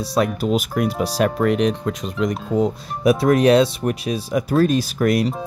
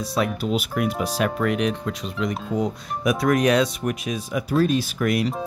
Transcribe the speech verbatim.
It's like dual screens but separated, which was really cool. The three D S, which is a three D screen,